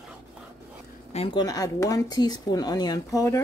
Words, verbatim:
I'm going to add one teaspoon onion powder.